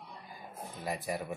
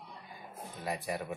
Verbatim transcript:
belajar